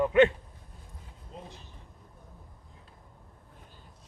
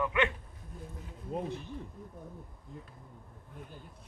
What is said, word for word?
Play.